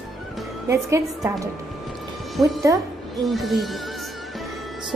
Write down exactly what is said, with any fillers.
Let's get started with the ingredients.